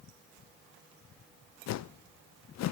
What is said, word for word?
(no speech)